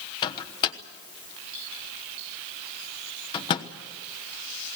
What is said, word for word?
(no speech)